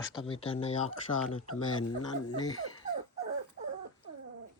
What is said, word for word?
miten ne jaksaa nyt mennä, niin